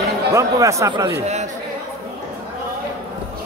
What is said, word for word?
Vamos conversar pra ali.